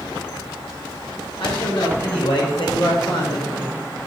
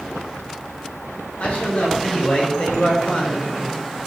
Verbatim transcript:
I shall know anyway that you are fond of me.